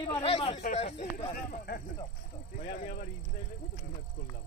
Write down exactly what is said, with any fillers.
ভাই আমি আবার ইসরায়েলে করলাম